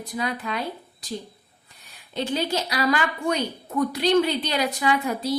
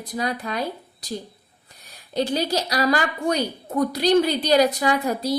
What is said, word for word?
રચના થાય છે. એટલે કે આમાં કોઈ કૃત્રિમ રીતે રચના થતી